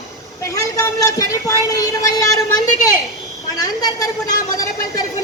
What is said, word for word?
పెహల్గాంలో చనిపోయిన ఇరవై ఆరు మందికి మనందరి తరపున మొదలపల్లి తరపున